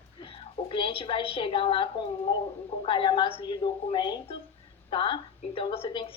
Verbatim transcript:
O cliente vai chegar lá com um, com um calhamaço de documentos, tá? Então, você tem que